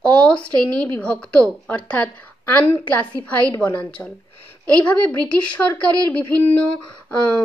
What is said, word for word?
অশ্রেণী বিভক্ত অর্থাৎ আনক্লাসিফাইড বনাঞ্চল। এইভাবে ব্রিটিশ সরকারের বিভিন্ন